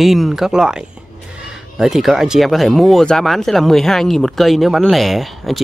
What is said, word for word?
nghìn các loại. Đấy thì các anh chị em có thể mua, giá bán sẽ là mười hai nghìn một cây nếu bán lẻ anh chị